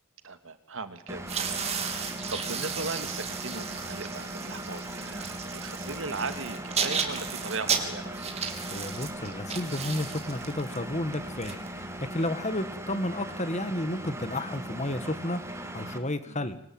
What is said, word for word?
تمام، هاعمل كده إن شاء الله. طب بالنسبة بقى للسكاكين المستخدمة في اللحمة وكده يعني، الغسيل العادي كفاية والّا في طريقة معيّنة؟ هو بُص، الغسيل بمَيّة سخنة كده وصابون ده كفاية، لكن لو حابب تطمّن أكتر يعني ممكن تنقعهم في مَيّة سخنة أو شوية خل